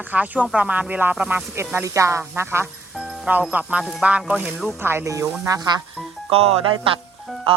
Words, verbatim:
นะคะช่วงประมาณเวลาประมาณสิบเอ็ดนาฬิกานะคะเรากลับมาถึงบ้านก็เห็นลูกถ่ายเหลวนะคะก็ได้ตัด